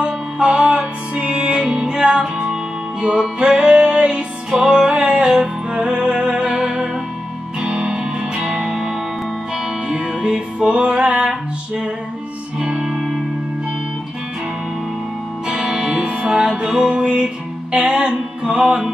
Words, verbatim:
Heart sing out your praise forever. Beauty for ashes, you find the weak and gone.